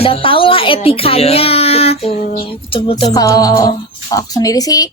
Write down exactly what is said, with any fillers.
udah tau lah etikanya. Betul-betul. Kalau aku sendiri sih